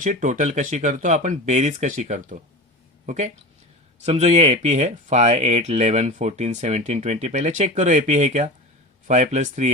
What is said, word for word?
Total कशी करतो आपण, बेरीज कशी करतो. ओके, समझो ये एपी है five at eleven fourteen seventeen twenty. पहले चेक करो एपी है क्या. Five plus three